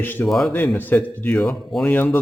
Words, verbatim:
beşli var değil mi? Set gidiyor. Onun yanında